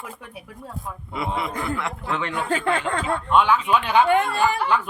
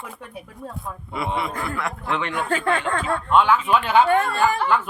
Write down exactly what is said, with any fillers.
คนเกินเหตุเป็นเมืองก่อน เออเป็นลบคลิปไปลบคลิปอ๋อหลังสวนเนี่ยครับหลังสวน